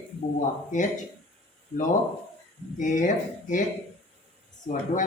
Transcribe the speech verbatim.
บวก h ลบ f x ส่วนด้วย